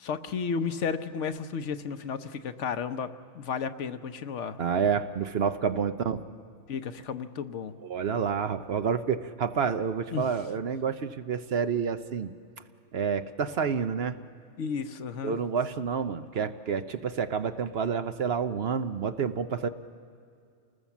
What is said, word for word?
Só que o mistério que começa a surgir assim no final, você fica, caramba, vale a pena continuar. Ah, é? No final fica bom então? Fica, fica muito bom. Olha lá, rapaz. Agora eu fiquei. Rapaz, eu vou te falar, eu nem gosto de ver série assim, é, que tá saindo, né? Isso, Eu aham. não gosto não, mano. Que é, que é tipo assim, acaba a temporada, leva, sei lá, um ano, um mó tempão pra sair.